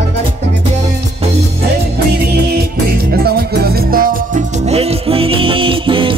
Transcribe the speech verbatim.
La carita que tiene el cuiritis está muy curiosito. El cuiritis